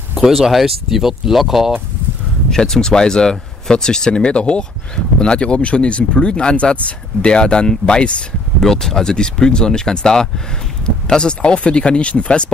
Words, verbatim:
Größer heißt, die wird locker schätzungsweise vierzig Zentimeter hoch und hat hier oben schon diesen Blütenansatz, der dann weiß wird. Also die Blüten sind noch nicht ganz da. Das ist auch für die Kaninchen fressbar.